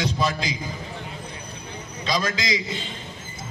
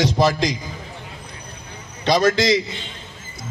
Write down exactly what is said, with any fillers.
party కాబట్టి